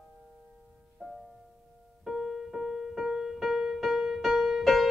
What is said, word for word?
(no speech)